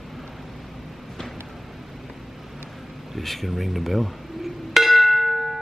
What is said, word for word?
Just gonna ring the bell.